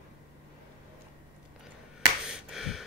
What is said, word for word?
(no speech)